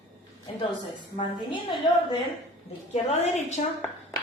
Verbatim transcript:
Entonces, manteniendo el orden de izquierda a derecha,